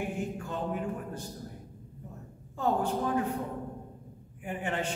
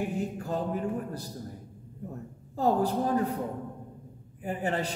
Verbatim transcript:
He called me to witness to me. Really? Oh, it was wonderful. And, and I